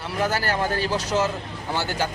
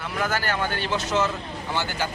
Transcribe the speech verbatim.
আমরা জানি আমাদের এই বছর আমাদের